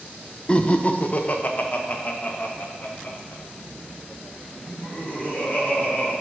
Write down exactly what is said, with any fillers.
(no speech)